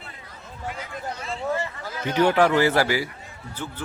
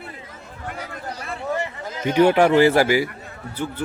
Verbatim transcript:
ভিডিওটা রয়ে যাবে যুগ যুগ